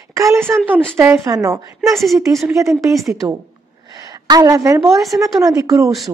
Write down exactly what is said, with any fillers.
Κάλεσαν τον Στέφανο να συζητήσουν για την πίστη του, αλλά δεν μπόρεσαν να τον αντικρούσουν.